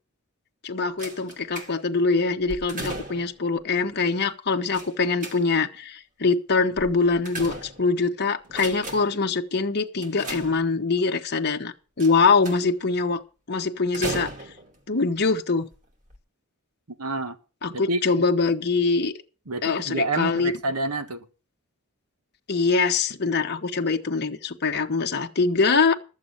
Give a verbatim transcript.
Coba aku hitung pakai kalkulator dulu ya. Jadi kalau misalnya aku punya sepuluh M, kayaknya kalau misalnya aku pengen punya return per bulan sepuluh juta, kayaknya aku harus masukin di tiga M-an di reksadana. Wow, masih punya masih punya sisa tujuh tuh. Ah, aku coba bagi uh, sorry kali reksadana tuh. Yes, bentar aku coba hitung deh supaya aku nggak salah. Tiga